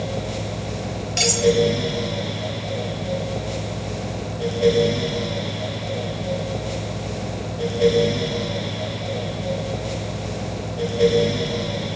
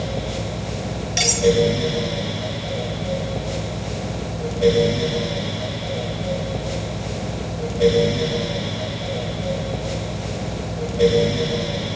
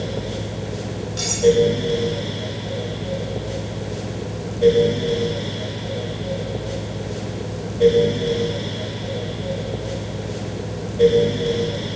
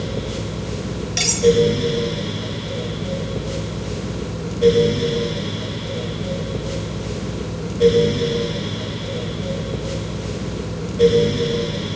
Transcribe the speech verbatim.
(no speech)